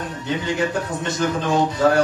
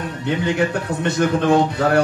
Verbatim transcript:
Memleketli xizmatchilar kuni bo'lib